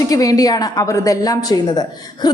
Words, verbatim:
വേണ്ടിയാണ് അവർ ഇതെല്ലാം ചെയ്യുന്നത്.